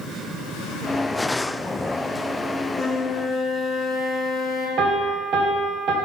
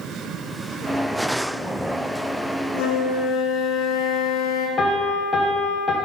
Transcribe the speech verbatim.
(no speech)